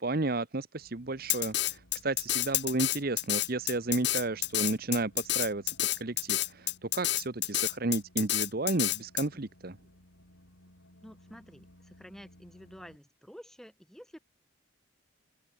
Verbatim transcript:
Понятно, спасибо большое. Кстати, всегда было интересно, вот если я замечаю, что начинаю подстраиваться под коллектив, то как все-таки сохранить индивидуальность без конфликта? Ну, смотри, сохранять индивидуальность проще, если